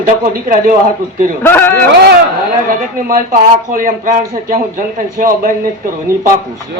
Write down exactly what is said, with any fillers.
ધક્કો દીકરા દેવા હાટું જ કર્યો. મારા જગતની માલ તો આ ખોળી એમ પ્રાણ છે ત્યાં હું જનતાની સેવા બંધ નથી કરવું ની પાકું છે.